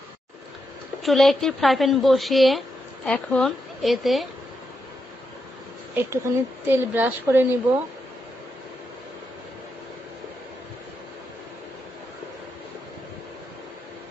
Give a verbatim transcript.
চুলায় একটি fry pan বসিয়ে এখন এতে একটুখানি তেল ব্রাশ করে নিব।